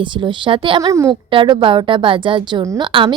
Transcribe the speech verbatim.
ছিল, সাথে আমার মুখটারও বারোটা বাজার জন্য আমি